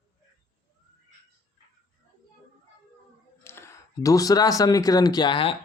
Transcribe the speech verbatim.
दूसरा समीकरण क्या है,